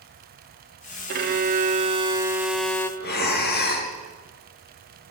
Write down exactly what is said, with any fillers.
(no speech)